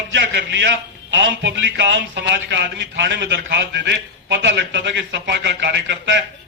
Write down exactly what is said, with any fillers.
कब्जा कर लिया। आम पब्लिक का, आम समाज का आदमी थाने में दरखास्त दे दे, पता लगता था कि सपा का कार्यकर्ता है,